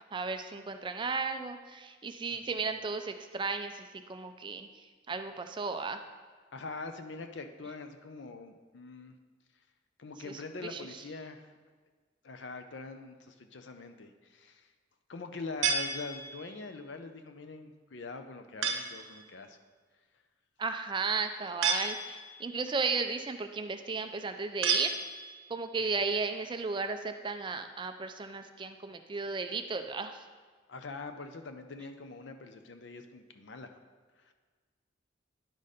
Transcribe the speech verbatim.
a ver si encuentran algo. Y si se miran todos extraños, así como que algo pasó, ¿ah? Ajá, se mira que actúan así como... Mmm, como que enfrente de la policía. Ajá, actúan sospechosamente. Como que la, la dueña del lugar les dijo, miren, cuidado con lo que hablan, cuidado con lo que hacen. Ajá, cabal. Incluso ellos dicen, porque investigan pues antes de ir, como que ahí en ese lugar aceptan a, a personas que han cometido delitos, ¿verdad? Ajá, por eso también tenían como una percepción de ellos como que mala.